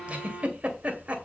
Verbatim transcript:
(no speech)